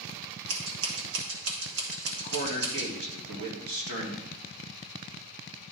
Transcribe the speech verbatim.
Coroner gazed at the wind sternly.